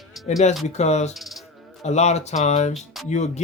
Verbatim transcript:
And that's because a lot of times you'll get